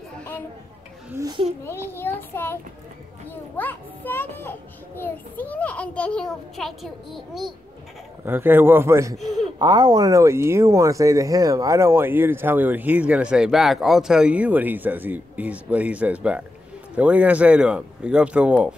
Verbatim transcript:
And maybe he'll say, you what said it? You've seen it, and then he'll try to eat me. Okay, well, but I want to know what you want to say to him. I don't want you to tell me what he's going to say back. I'll tell you what he says. He, he's what he says back. So what are you going to say to him? You go up to the wolf.